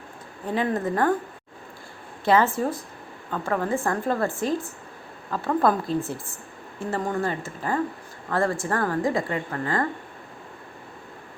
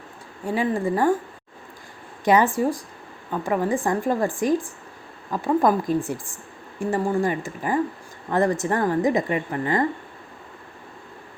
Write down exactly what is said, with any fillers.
என்னென்னதுன்னா cashews, அப்புறம் வந்து sunflower seeds, அப்புறம் பம்ப்கின் சீட்ஸ், இந்த மூணு தான் எடுத்துக்கிட்டேன். அதை வச்சு தான் நான் வந்து டெக்கரேட் பண்ணேன்.